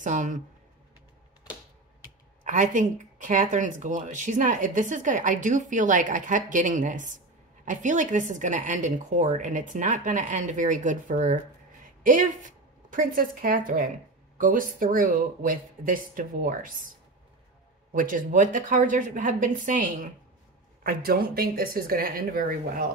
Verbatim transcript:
some, I think Catherine's going, she's not, this is gonna, I do feel like I kept getting this. I feel like this is going to end in court, and it's not going to end very good for, if Princess Catherine goes through with this divorce, which is what the cards are, have been saying, I don't think this is going to end very well.